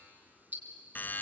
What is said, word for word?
(no speech)